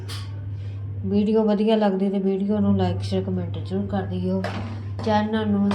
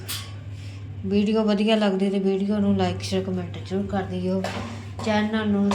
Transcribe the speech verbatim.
Video ਵਧੀਆ ਲੱਗਦੀ ਤੇ ਵੀਡੀਓ ਨੂੰ ਲਾਈਕ ਸ਼ੇਅਰ ਕਮੈਂਟ ਜ਼ਰੂਰ ਕਰ ਦਿਓ। ਚੈਨਲ ਨੂੰ